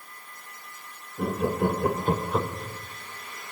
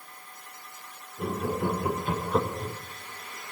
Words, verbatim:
(no speech)